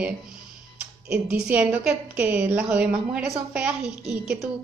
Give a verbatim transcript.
eh, diciendo que, que las demás mujeres son feas y, y que tú